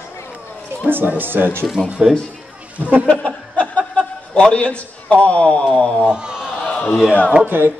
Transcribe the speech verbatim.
That's not a sad chipmunk face. Audience? Aww. Yeah, okay.